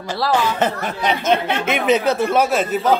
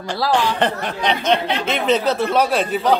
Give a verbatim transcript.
mình lau à? Im miệng cơ tụt lo cái gì bao?